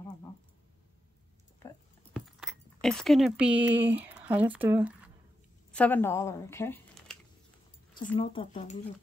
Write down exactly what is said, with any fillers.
I don't know. But it's gonna be, I just do seven dollars, okay? Just note that the little